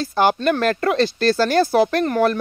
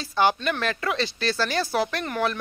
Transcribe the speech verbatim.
आपने metro station या shopping mall